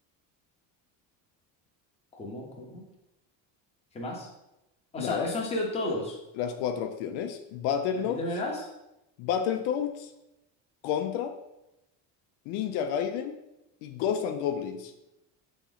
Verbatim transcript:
¿Cómo? ¿Cómo? ¿Qué más? O sea, Nada. ¿eso han sido todos? Las cuatro opciones. ¿De Battletoads, veras? Battletoads, Contra, Ninja Gaiden y Ghosts and Goblins.